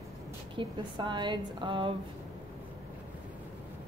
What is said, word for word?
keep the sides of